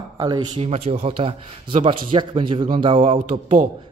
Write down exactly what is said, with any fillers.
ale jeśli macie ochotę zobaczyć, jak będzie wyglądało auto po